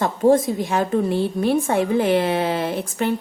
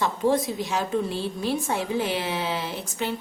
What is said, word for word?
Suppose if you have to need means I will uh, explain